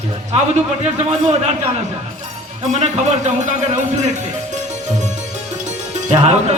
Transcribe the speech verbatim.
આ બધું પટેલ સમાજમાં વધારે ચાલે છે મને ખબર છે હું કાંકે રહું છું ને એટલે